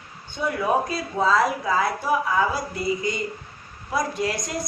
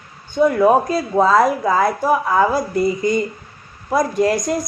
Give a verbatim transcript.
सो लौ के ग्वाल गाय तो आवत देखे, पर जैसे